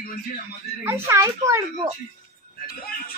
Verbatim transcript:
আমি শাড়ি পরবো।